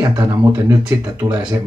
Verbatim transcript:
Ja tänä muuten nyt sitten tulee se